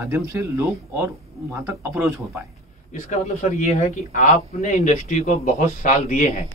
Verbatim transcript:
माध्यम से लोग और वहां तक अप्रोच हो पाए। इसका मतलब सर ये है कि आपने इंडस्ट्री को बहुत साल दिए हैं,